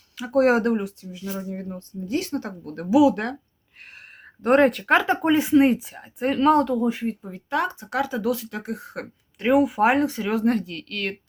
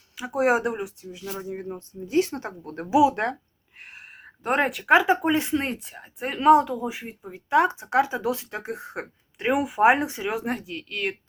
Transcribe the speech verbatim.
А коли я дивлюсь ці міжнародні відносини, дійсно так буде. Буде. До речі, карта колісниця. Це мало того, що відповідь так, це карта досить таких тріумфальних, серйозних дій. І